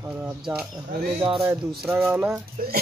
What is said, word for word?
और अब जा होने जा रहा है दूसरा गाना।